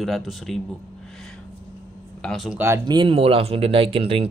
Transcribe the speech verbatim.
tujuh ratus ribu. Langsung ke admin, mau langsung dinaikin ring